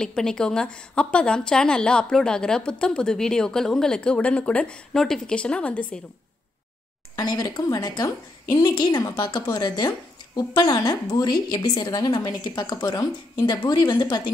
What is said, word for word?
Click பண்ணிக்கோங்க. அப்பதான் சேனல்ல அப்லோட் ஆகிற புத்தம் புது வீடியோக்கள் உங்களுக்கு உடனுக்குடன் நோட்டிஃபிகேஷனா வந்து சேரும். அனைவருக்கும் வணக்கம். இன்னைக்கு நம்ம பார்க்க போறது உப்பலான பூரி எப்படி செய்யறதாங்க நம்ம இன்னைக்கு பார்க்க போறோம். இந்த பூரி வந்து பாத்தீங்க